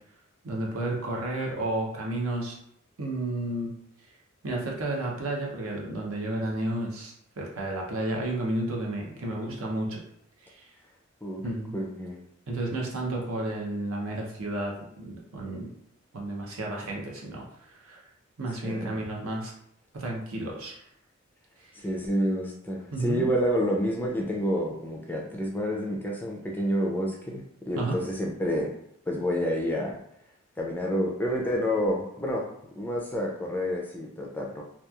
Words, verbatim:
donde poder correr o caminos, mm, mira, cerca de la playa, porque donde yo veraneo es cerca de la playa, hay un caminito que me, que me gusta mucho. Oh, Mm. pues bien. Entonces no es tanto por en la mera ciudad con, con demasiada gente, sino más bien Sí, caminos más tranquilos. sí, sí me gusta. Sí, Ujú. igual hago lo mismo. Aquí tengo como que a tres cuadras de mi casa un pequeño bosque y Ajá. entonces siempre pues voy ahí a caminar. o- Obviamente no, bueno, más a correr así, trotar, ¿no?